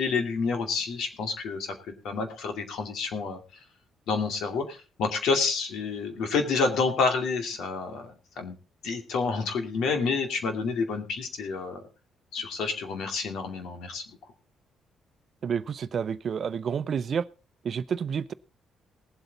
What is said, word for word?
Et les lumières aussi, je pense que ça peut être pas mal pour faire des transitions, heu, dans mon cerveau. Mais en tout cas, c'est le fait déjà d'en parler, ça ça me «détend» entre guillemets, mais tu m'as donné des bonnes pistes et heu, sur ça, je te remercie énormément. Merci beaucoup. Eh beh, écoute, c'était avec, heu, avec grand plaisir et j'ai peut-être oublié peut-être